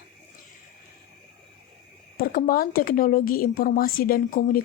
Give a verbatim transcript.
Perkembangan teknologi informasi dan komunikasi